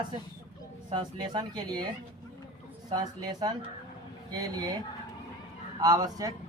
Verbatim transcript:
संश्लेषण के लिए संश्लेषण के लिए आवश्यक